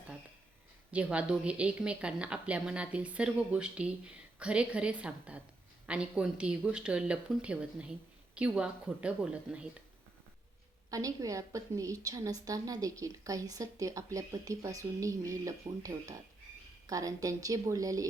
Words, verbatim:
जेव्हा दोघे एकमेकांना आपल्या मनातील सर्व गोष्टी खरे खरे सांगतात आणि कोणतीही गोष्ट लपून ठेवत नाहीत किंवा खोटं बोलत नाहीत. अनेक वेळा पत्नी इच्छा नसताना देखील काही सत्य आपल्या पतीपासून नेहमी लपवून ठेवतात, कारण त्यांचे बोललेले